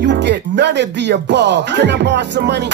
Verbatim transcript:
You get none of the above. Can I borrow some money?